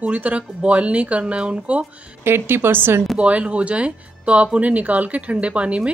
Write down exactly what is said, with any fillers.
पूरी तरह बॉयल नहीं करना है उनको, अस्सी परसेंट बॉयल हो जाएं तो आप उन्हें निकाल के ठंडे पानी में